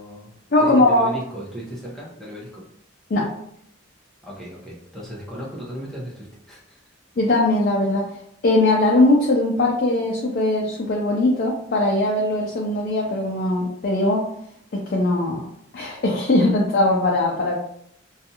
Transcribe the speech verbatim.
No, ¿De- ¿Del como, obelisco? ¿Estuviste cerca del obelisco? no, Ok, ok. Entonces desconozco totalmente dónde estuviste. yo también, la verdad. Eh, me hablaron mucho de un parque súper, súper bonito para ir a verlo el segundo día, pero como te digo, es que no, es que yo no estaba para, para